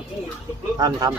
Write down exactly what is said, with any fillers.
ท่านทำ